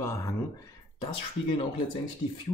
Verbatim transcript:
Hang. Das spiegeln auch letztendlich die